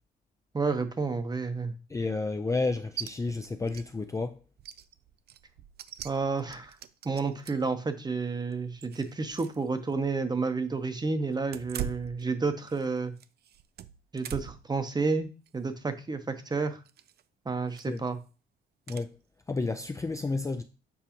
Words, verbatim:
Ouais, réponds en vrai. Et euh, ouais, je réfléchis, je sais pas du tout. Et toi? Euh, Moi non plus, là, en fait, j'ai- j'étais plus chaud pour retourner dans ma ville d'origine et là, je, j'ai d'autres euh, j'ai d'autres pensées, il y a d'autres fac- facteurs. Enfin, je sais Ok. pas. Ouais. Ah bah il a supprimé son message.